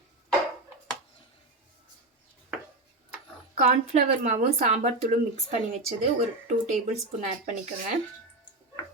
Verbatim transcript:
Cornflour மாவும் சாம்பார் தூளும் mix பண்ணி வச்சது ஒரு டூ டேபிள் ஸ்பூன் ஆட் பண்ணிக்கோங்க.